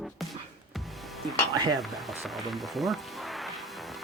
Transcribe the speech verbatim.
I have Valsalbin before.